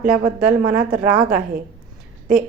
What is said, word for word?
आपल्याबद्दल मनात राग आहे ते